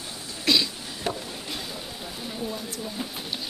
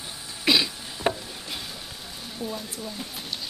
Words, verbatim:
One to one.